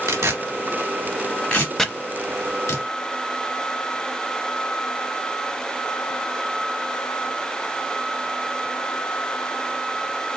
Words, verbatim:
(no speech)